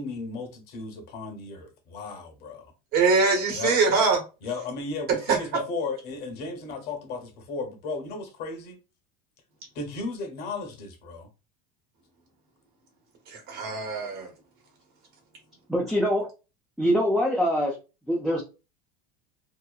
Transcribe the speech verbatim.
multitudes upon the earth. Wow, bro. Yeah, you yep. see it, huh? Yeah, I mean, yeah, we've seen this before, and, and James and I talked about this before, but bro, you know what's crazy? The Jews acknowledge this, bro. Uh, but you know, you know what? Uh, there's